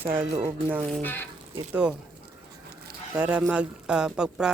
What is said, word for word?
sa loob ng ito para mag uh, pag